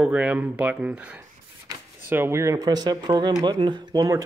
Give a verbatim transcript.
program button. So we're going to press that program button one more time.